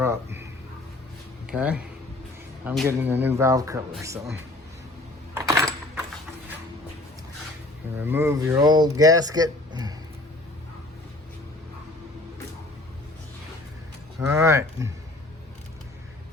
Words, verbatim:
up. Okay, I'm getting a new valve cover, so you remove your old gasket. All right.